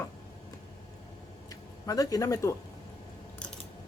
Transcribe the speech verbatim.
มาเด้อกินน้ำเมตุ